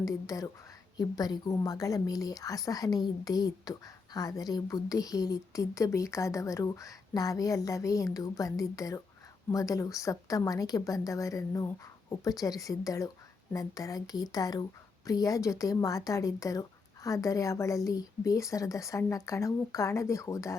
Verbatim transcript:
ಹೊಂದಿದ್ದರು. ಇಬ್ಬರಿಗೂ ಮಗಳ ಮೇಲೆ ಅಸಹನೆ ಇದ್ದೇ ಇತ್ತು. ಆದರೆ ಬುದ್ಧಿ ಹೇಳಿ ತಿದ್ದಬೇಕಾದವರು ನಾವೇ ಅಲ್ಲವೇ ಎಂದು ಬಂದಿದ್ದರು. ಮೊದಲು ಸಪ್ತ ಮನೆಗೆ ಬಂದವರನ್ನು ಉಪಚರಿಸಿದ್ದಳು. ನಂತರ ಗೀತಾರು ಪ್ರಿಯಾ ಜೊತೆ ಮಾತಾಡಿದ್ದರು. ಆದರೆ ಅವಳಲ್ಲಿ ಬೇಸರದ ಸಣ್ಣ ಕಣವೂ ಕಾಣದೆ ಹೋದಾಗ